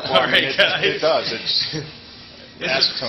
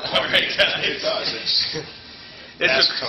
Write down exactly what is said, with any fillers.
All right, guys. It does. It's, it's